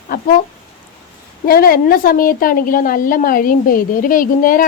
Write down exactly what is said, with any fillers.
അപ്പോൾ ഞാൻ വരുന്ന സമയത്താണെങ്കിലോ നല്ല മഴയും പെയ്ത് ഒരു വൈകുന്നേരം